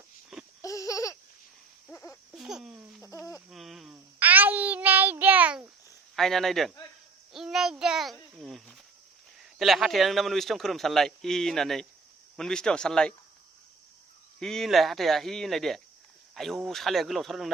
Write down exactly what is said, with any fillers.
Ai नायदों आइना नायदों इ नायदों देलाय हाथाया नोंना मोनबेसे दं खोरोम सानलाय हि होननानै मोनबेसे दं सानलाय हि होनलाय हाथाया हि होनलाय दे आयौ सालाया गोलावथार नोंना